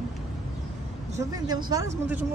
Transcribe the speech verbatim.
Já vendemos várias mudas de